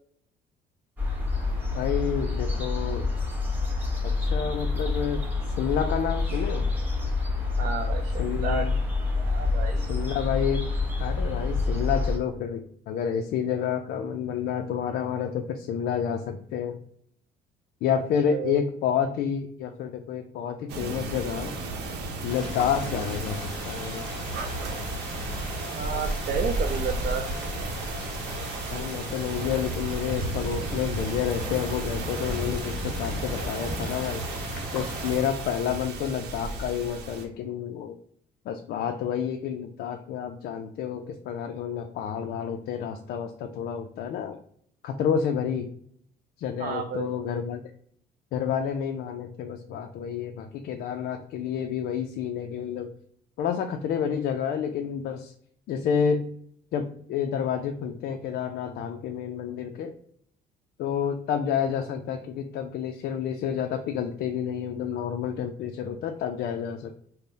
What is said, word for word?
भाई देखो, अच्छा मतलब शिमला का नाम सुने? हाँ भाई शिमला। भाई शिमला भाई, अरे भाई शिमला चलो फिर। अगर ऐसी जगह का मन बन रहा है तुम्हारा हमारा तो फिर शिमला जा सकते हैं। या फिर एक बहुत ही या फिर देखो एक बहुत ही फेमस जगह है, लद्दाख जाएगा। हाँ चाहिए कभी लद्दाख। हम ऐसा नहीं गया, लेकिन मेरे पड़ोस में भैया रहते हैं, वो रहते थे, उन्होंने जिस प्रकार से बताया था ना भाई, तो मेरा पहला मन तो लद्दाख का ही हुआ था। लेकिन वो बस बात वही है कि लद्दाख में आप जानते हो किस प्रकार के मतलब पहाड़ वहाड़ होते हैं, रास्ता वास्ता थोड़ा होता है ना, खतरों से भरी जगह है। हाँ भाई। तो घर वाले घर वाले नहीं माने थे, बस बात वही है। बाकी केदारनाथ के लिए भी वही सीन है कि मतलब थोड़ा सा खतरे भरी जगह है, लेकिन बस जैसे जब ये दरवाजे खुलते हैं केदारनाथ धाम के मेन मंदिर के, तो तब जाया जा सकता है, क्योंकि तब ग्लेशियर व्लेशियर ज़्यादा पिघलते भी नहीं है, एकदम नॉर्मल टेम्परेचर होता है, तब जाया जा सकता है।